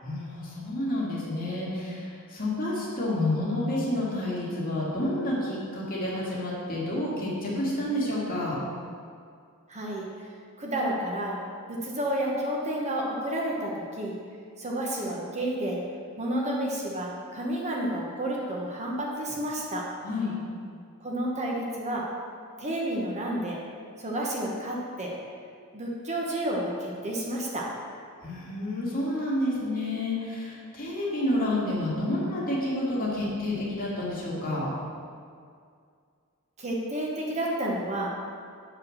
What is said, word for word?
ああ、そうなんですね。蘇我氏と物部氏の対立はどんなきっかけで始まってどう決着したんでしょうか？はい。百済から仏像や経典が送られたとき、蘇我氏は受け入れ、物部氏は神々が怒ると反発しました。はい。この対立は、定備の乱で蘇我氏が勝って、仏教需要が決定しました。うーん、そうなんですね。テレビの欄ではどんな出来事が決定的だったんでしょうか？決定的だったのは、